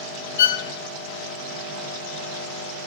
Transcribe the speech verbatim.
(no speech)